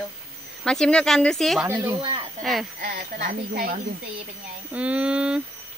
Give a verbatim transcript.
มาชิมด้วยกันดูสิจะรู้ว่าสลัดสลัดที่ใช้อินทรีย์เป็นไงอืม